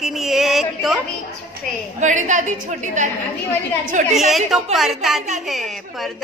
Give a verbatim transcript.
एक तो बड़ी दादी छोटी दादी छोटी ये तो परदादी है।